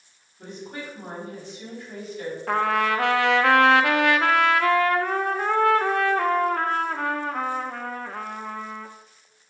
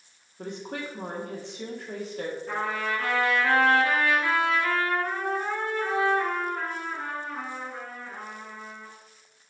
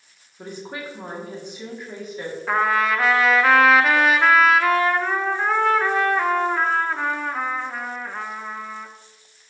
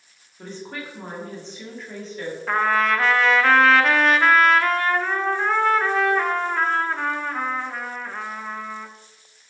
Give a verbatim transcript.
but his quick mind had soon traced out